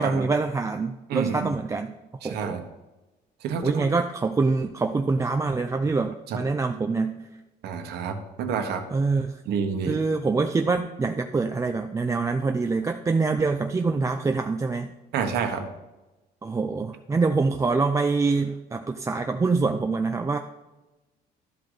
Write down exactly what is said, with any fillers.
มันมีมาตรฐานรสชาติต้องเหมือนกันโอ้โหคือถ้ายังไงก็ขอบคุณขอบคุณคุณดาวมากเลยครับที่แบบมาแนะนำผมเนี่ยอ่าครับไม่เป็นไรครับเออดีคือผมก็คิดว่าอยากจะเปิดอะไรแบบแนวๆนั้นพอดีเลยก็เป็นแนวเดียวกับที่คุณดาวเคยทำใช่ไหมอ่าใช่ครับโอ้โหงั้นเดี๋ยวผมขอลองไปปรึกษากับหุ้นส่วนผมกันนะครับว่า